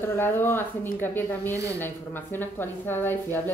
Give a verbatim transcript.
Por otro lado, hacen hincapié también en la información actualizada y fiable